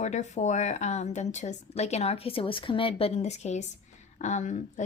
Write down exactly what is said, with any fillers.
order for um, them to, like in our case it was commit, but in this case um,